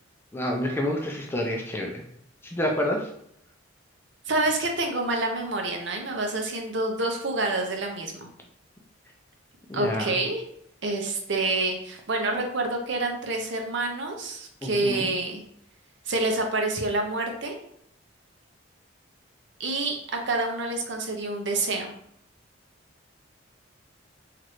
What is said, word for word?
No, es que me gusta esa historia, es chévere. ¿Sí te la acuerdas? Sabes que tengo mala memoria, ¿no? Y me vas haciendo dos jugadas de la misma. Ok. Ya. Este, bueno, recuerdo que eran tres hermanos Ujú. que se les apareció la muerte y a cada uno les concedió un deseo.